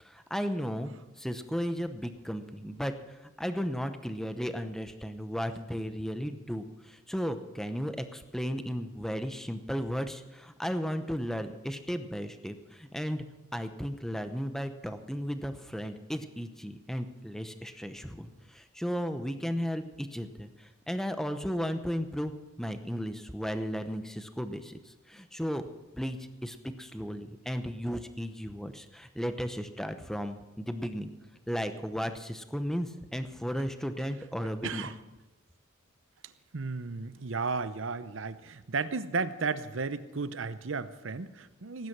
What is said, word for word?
I know Cisco is a big company, but I do not clearly understand what they really do. So, can you explain in very simple words? I want to learn step by step, and I think learning by talking with a friend is easy and less stressful. So, we can help each other. And I also want to improve my English while learning Cisco basics. So, please speak slowly and use easy words. Let us start from the beginning, like what Cisco means and for a student or a beginner. Hmm, yeah, yeah, like that is that that's very good idea, friend.